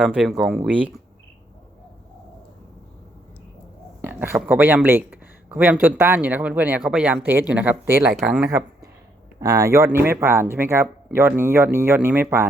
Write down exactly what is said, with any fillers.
time frame ของ week เนี่ยนะครับเขาพยายามเบรกเขาพยายามจนต้านอยู่นะครับเพื่อนๆเนี่ยเขาพยายามเทสอยู่นะครับเทสหลายครั้งนะครับอ่ายอดนี้ไม่ผ่านใช่ไหมครับยอดนี้ยอดนี้ยอดนี้ไม่ผ่าน